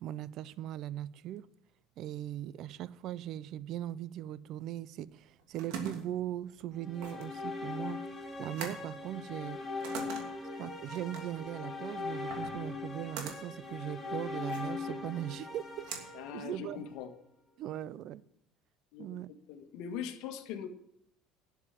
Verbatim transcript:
mon attachement à la nature. Et à chaque fois, j'ai, j'ai bien envie d'y retourner. C'est, c'est les plus beaux souvenirs aussi pour moi. La mer, par contre, j'ai, pas, j'aime bien aller à la plage, mais je pense que mon problème avec ça, c'est que j'ai peur de la mer. Je sais pas nager. Je Ah, sais je pas. comprends. Ouais, ouais, Je ouais. comprends. Mais oui, je pense que nous,